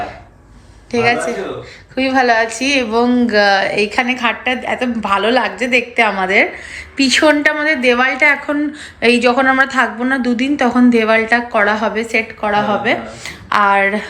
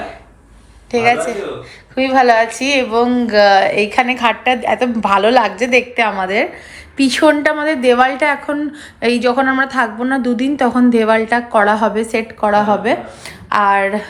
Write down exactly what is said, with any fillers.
ঠিক আছে, খুবই ভালো আছি। এবং এইখানে খাটটা এত ভালো লাগছে দেখতে। আমাদের পিছনটা, আমাদের দেওয়ালটা এখন এই যখন আমরা থাকবো না দুদিন, তখন দেওয়ালটা করা হবে, সেট করা হবে। আর